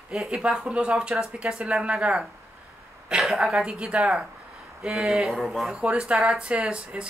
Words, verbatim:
Ε, υπάρχουν τόσα όφτσερα σπίτια στη Λάρνακα, ακατοικητά, ε, χωρίς ταράτσες,